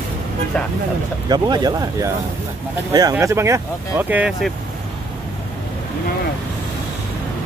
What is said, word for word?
Bisa, bisa, bisa. Gabung aja lah ya. Makasih, ya, makasih Bang ya. Oke, Oke sip.